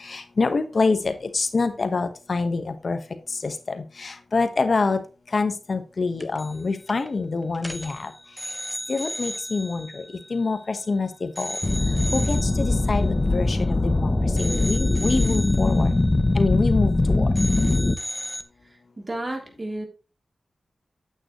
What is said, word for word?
Not replace it. It's not about finding a perfect system, but about constantly um, refining the one we have. Still, it makes me wonder if democracy must evolve. Who gets to decide what version of democracy we, we move forward? I mean, we move toward. That is